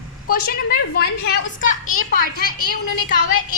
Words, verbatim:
Question number one है, उसका ए part है। ए उन्होंने कहा हुआ है